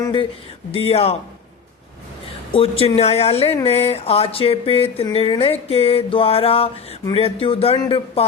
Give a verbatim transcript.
दिया। उच्च न्यायालय ने आक्षेपित निर्णय के द्वारा मृत्युदंड